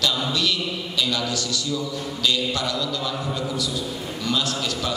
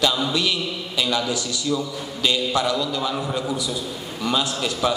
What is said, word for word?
también en la decisión de para dónde van los recursos más espacio.